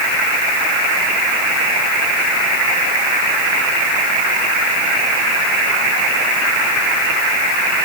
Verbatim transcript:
(no speech)